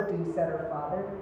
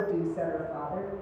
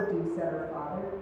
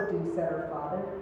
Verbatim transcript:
Do, said her father.